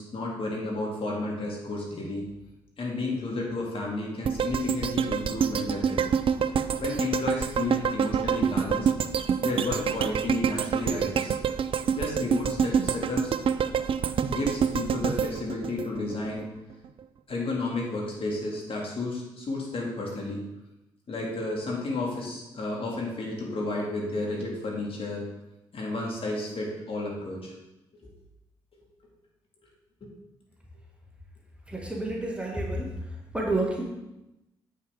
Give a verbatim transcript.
not worrying about formal dress codes daily, and being closer to a family can significantly improve mental health. When employees feel emotionally balanced, their work quality naturally rises. Plus, remote set- setups gives people the flexibility to design ergonomic workspaces that suits, suits them personally, like uh, something office uh, often fail to provide with their rigid furniture and one size fit all approach. Flexibility is valuable, but working